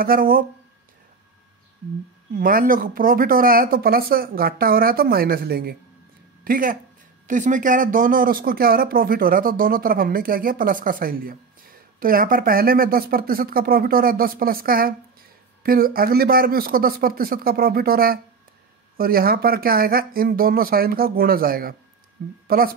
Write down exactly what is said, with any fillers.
अगर वो मान लो प्रॉफिट हो रहा है तो प्लस, घाटा हो रहा है तो माइनस लेंगे, ठीक है। तो इसमें क्या रहा, दोनों और उसको क्या हो रहा है, प्रॉफिट हो रहा है, तो दोनों तरफ हमने क्या किया, प्लस का साइन लिया। तो यहाँ पर पहले में दस प्रतिशत का प्रॉफिट हो रहा है, दस प्लस का है, फिर अगली बार भी उसको दस प्रतिशत का प्रॉफिट हो रहा है, और यहाँ पर क्या आएगा, इन दोनों साइन का गुणज आएगा, प्लस